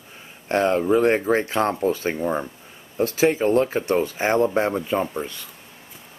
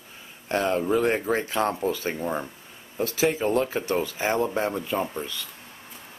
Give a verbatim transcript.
Uh, really a great composting worm. Let's take a look at those Alabama jumpers.